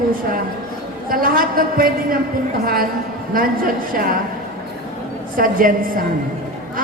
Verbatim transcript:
Siya. Sa lahat ng pwede niyang puntahan, nandyan siya sa Jensan.